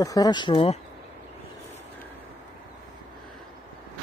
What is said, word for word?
Хорошо.